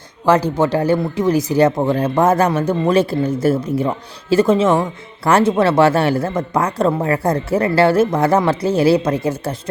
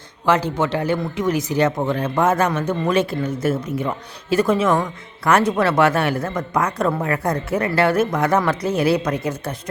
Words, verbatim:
வாட்டி போட்டாலே முட்டி வலி சரியாக போகிறேன். பாதாம் வந்து மூளைக்கு நல்லது அப்படிங்கிறோம். இது கொஞ்சம் காஞ்சி போன பாதாம் இல்லை தான், பட் பார்க்க ரொம்ப அழகாக இருக்குது. ரெண்டாவது பாதாம் மரத்துலேயும் இலையை பறிக்கிறது கஷ்டம்.